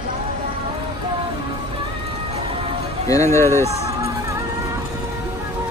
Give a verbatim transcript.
ಏನಂದ್ರೆ